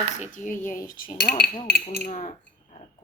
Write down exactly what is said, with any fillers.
ሴትዮ እያየችኝ ነው። ይኸው ቡና